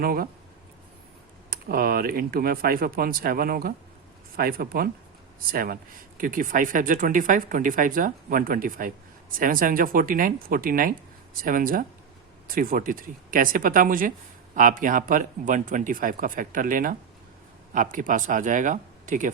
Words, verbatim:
होगा और इंटू में फाइव अपॉन सेवन होगा, फाइव अपॉन सेवन, क्योंकि फाइव फाइव जा ट्वेंटी फाइव, ट्वेंटी फाइव जा one twenty five, seven seven जा forty nine, forty nine seven जा थ्री फोर्टी थ्री। कैसे पता मुझे? आप यहाँ पर वन ट्वेंटी फाइव का फैक्टर लेना, आपके पास आ जाएगा। ठीक है,